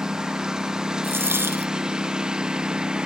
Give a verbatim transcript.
(no speech)